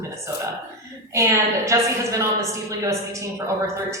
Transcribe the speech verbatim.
Minnesota. And Jesse has been on the Steeply U S B team for over thirteen